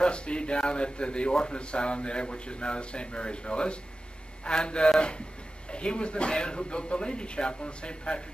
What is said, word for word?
trustee down at the, the orphan asylum there, which is now the Saint Mary's Villas, and uh, he was the man who built the Lady Chapel in Saint Patrick's